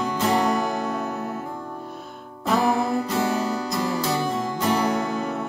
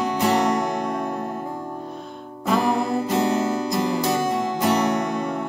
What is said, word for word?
I